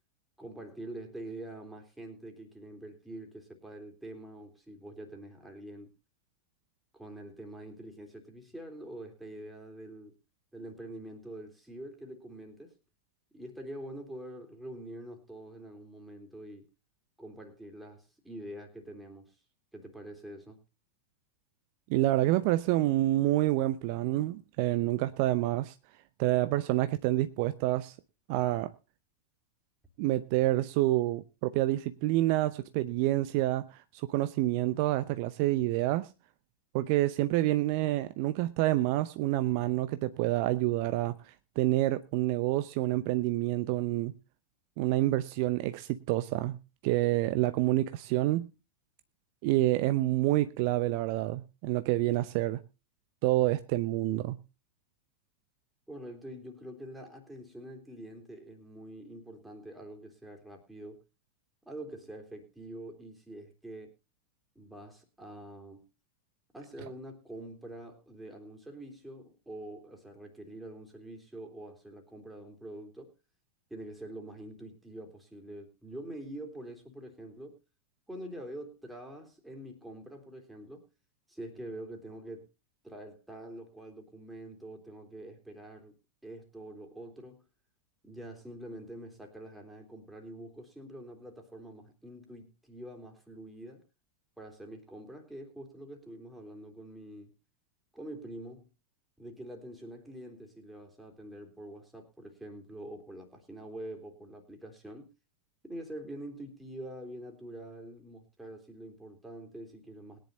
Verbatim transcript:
compartirle esta idea a más gente que quiera invertir, que sepa del tema, o si vos ya tenés a alguien con el tema de inteligencia artificial o esta idea del, del emprendimiento del ciber que le comentes. Y estaría bueno poder reunirnos todos en algún momento y compartir las ideas que tenemos. ¿Qué te parece eso? Y la verdad que me parece un muy buen plan. Eh, nunca está de más tener a personas que estén dispuestas a meter su propia disciplina, su experiencia, su conocimiento a esta clase de ideas, porque siempre viene, nunca está de más una mano que te pueda ayudar a tener un negocio, un emprendimiento, un- una inversión exitosa, que la comunicación y es muy clave, la verdad, en lo que viene a ser todo este mundo. Correcto, y yo creo que la atención al cliente es muy importante, algo que sea rápido, algo que sea efectivo, y si es que vas a hacer una compra de algún servicio o, o sea, requerir algún servicio o hacer la compra de un producto, tiene que ser lo más intuitiva posible. Yo me guío por eso, por ejemplo, cuando ya veo trabas en mi compra, por ejemplo, si es que veo que tengo que traer tal o cual documento, tengo que esperar esto o lo otro, ya simplemente me saca las ganas de comprar y busco siempre una plataforma más intuitiva, más fluida para hacer mis compras, que es justo lo que estuvimos hablando con mi, con mi primo, de que la atención al cliente, si le vas a atender por WhatsApp, por ejemplo, o por la página web o por la aplicación, tiene que ser bien intuitiva, bien natural, mostrar así lo importante, si quiere más